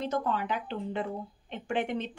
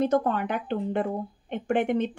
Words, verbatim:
మీతో కాంటాక్ట్ ఉండరు. ఎప్పుడైతే మీరు